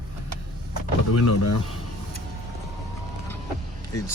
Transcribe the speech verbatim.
Put the window down.